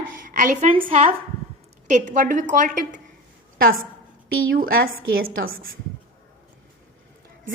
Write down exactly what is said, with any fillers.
Elephants have teeth. What do we call teeth? Tusk. T U S K S, tusks.